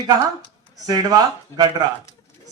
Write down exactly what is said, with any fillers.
कहा सेडवा गडरा,